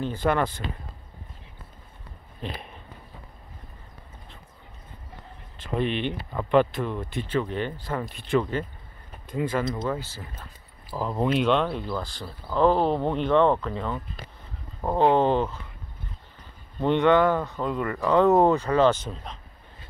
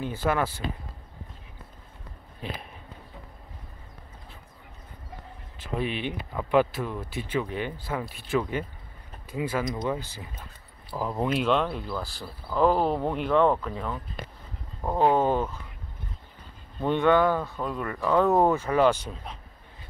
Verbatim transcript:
싸놨어요. 예. 저희 아파트 뒤쪽에, 산 뒤쪽에 등산로가 있습니다. 어, 몽이가 여기 왔습니다. 어우, 몽이가 왔군요. 어, 몽이가 얼굴을, 아유, 잘 나왔습니다.